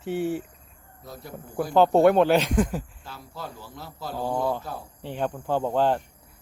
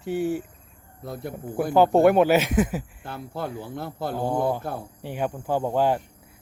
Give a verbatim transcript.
ที่เราจะปลูกคุณพ่อปลูกไว้หมดเลยตามพ่อหลวงเนาะพ่อหลวงรอเก้านี่ครับคุณพ่อบอกว่า